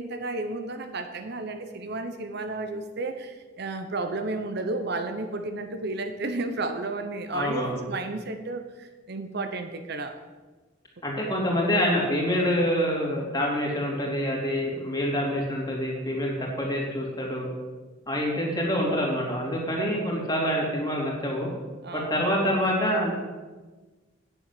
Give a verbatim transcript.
ఇంతగా ఏముందో నాకు అర్థం కాలేండి. సినిమాని సినిమాలాగా చూస్తే ఆహ్, ప్రాబ్లమ్ ఏమి ఉండదు. వాళ్ళని కొట్టినట్టు ఫీల్ అయితేనే ప్రాబ్లమ్ అని ఆడియన్స్ అవునవును. మైండ్ సెట్ ఇంపార్టెంట్ ఇక్కడ. అంటే కొంతమంది ఆయన ఫీమేల్ డామినేషన్ ఉంటది. అది మేల్ డామినేషన్ ఉంటది. ఫీమేల్ తక్కువ చేసి చూస్తాడు. ఆ ఇంటెన్షన్‌లో ఉంటారనమాట. అందుకని కొన్నిసార్లు ఆయన సినిమాలు నచ్చవు. బట్ తర్వాత అవును. తర్వాత